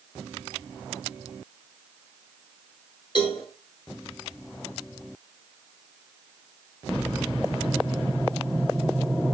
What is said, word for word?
(no speech)